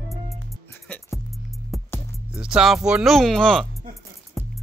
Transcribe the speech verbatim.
It's time for a new one, huh?